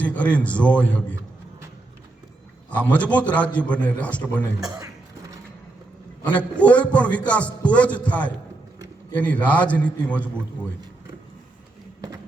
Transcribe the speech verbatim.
કરીને જોઈ હગે આ મજબૂત રાજ્ય બને, રાષ્ટ્ર બને. અને કોઈ પણ વિકાસ તો જ થાય કે એની રાજનીતિ મજબૂત હોય.